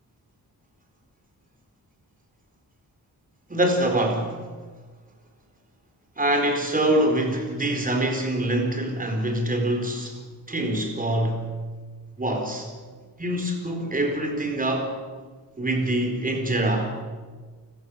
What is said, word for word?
That's the one. And it's served with these amazing lentil and vegetable stews called wats. You scoop everything up with the injera,